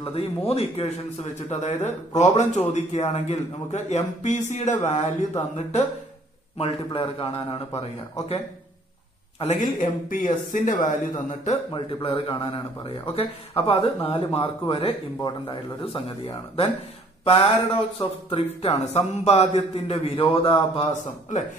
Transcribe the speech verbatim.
ഈ മൂന്ന് ഇക്വേഷൻസ് വെച്ചിട്ട്, അതായത് പ്രോബ്ലം ചോദിക്കുകയാണെങ്കിൽ നമുക്ക് എം പി സിയുടെ വാല്യൂ തന്നിട്ട് മൾട്ടിപ്ലയർ കാണാനാണ് പറയുക. ഓക്കെ, അല്ലെങ്കിൽ എം പി എസിന്റെ വാല്യൂ തന്നിട്ട് മൾട്ടിപ്ലയർ കാണാനാണ് പറയുക. ഓക്കെ, അപ്പൊ അത് നാല് മാർക്ക് വരെ ഇമ്പോർട്ടന്റ് ആയിട്ടുള്ള ഒരു സംഗതിയാണ്. ദെൻ പാരഡോക്സ് ഓഫ് ത്രിഫ്റ്റ് ആണ്, സമ്പാദ്യത്തിന്റെ വിരോധാഭാസം അല്ലെ.